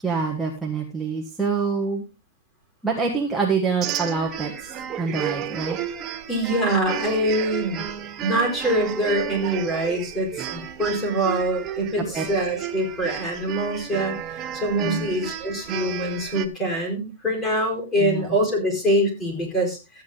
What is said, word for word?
Yeah, definitely. So, but I think uh, they don't allow pets on the ride, right? Yeah, I'm not sure if there are any rides that's, first of all, if The it's uh, pets. safe for animals. Yeah, so mostly Mm, it's just humans who can for now, and yeah. also the safety because